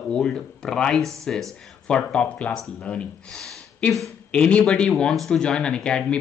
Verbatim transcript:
old prices for top class learning. If anybody wants to join Unacademy